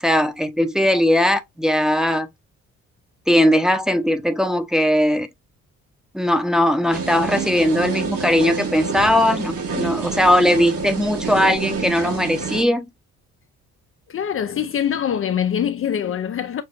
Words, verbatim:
sea, esta infidelidad ya tiendes a sentirte como que no, no, no estabas recibiendo el mismo cariño que pensabas, no, no, o sea, o le diste mucho a alguien que no lo merecía. Claro, sí, siento como que me tiene que devolver